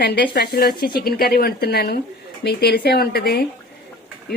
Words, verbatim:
Sunday special వచ్చి chicken curry వండుతున్నాను. మీకు తెలిసే ఉంటది.